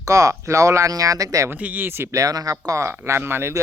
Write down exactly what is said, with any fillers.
ก็เรารันงานตั้งแต่วันที่ยี่สิบแล้วนะครับก็รันมาเรื่อยๆ